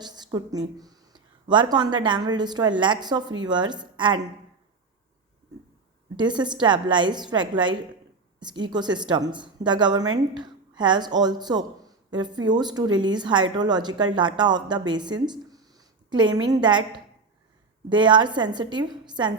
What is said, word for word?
scrutiny. Work on the dam will destroy lakhs of rivers and destabilize fragile ecosystems. The government has also refused to release hydrological data of the basins, claiming that they are sensitive, sensitive